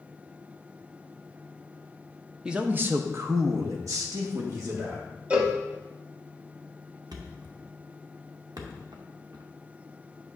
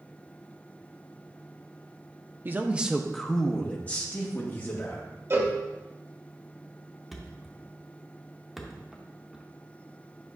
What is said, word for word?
He's always so cool and stiff when he's about.